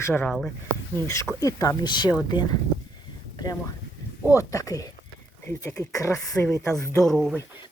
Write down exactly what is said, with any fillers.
Жрали ніжку. І там іще один. Прямо от такий. Дивіться, який красивий та здоровий.